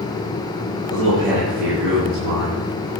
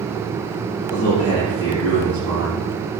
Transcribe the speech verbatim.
This little kid had to feed Ruben's farm.